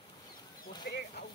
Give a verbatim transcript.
Puti,